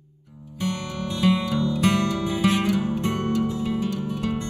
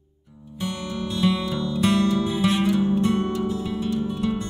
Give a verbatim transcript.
(no speech)